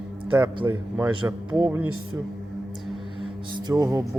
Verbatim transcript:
теплий майже повністю. З цього боку